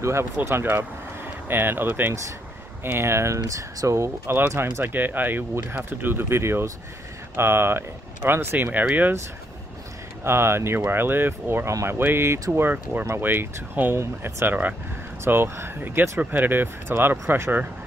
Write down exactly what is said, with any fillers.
do have a full-time job and other things, and so a lot of times I get I would have to do the videos uh, around the same areas uh, near where I live, or on my way to work, or my way to home, et cetera. So it gets repetitive. It's a lot of pressure.